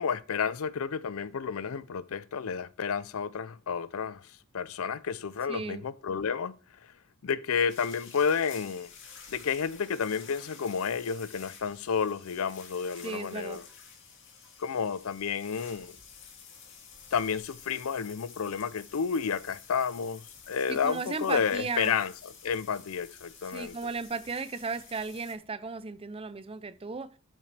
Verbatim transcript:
Como esperanza, creo que también por lo menos en protestas le da esperanza a otras, a otras personas que sufran los Sí, mismos problemas, de que también pueden, de que hay gente que también piensa como ellos, de que no están solos, digámoslo de alguna sí, es verdad. manera. Como también, también sufrimos el mismo problema que tú y acá estamos. Eh, Sí, da como un esa poco de empatía. esperanza, empatía, Sí, como exactamente. la empatía de que sabes que alguien está como sintiendo lo mismo que tú.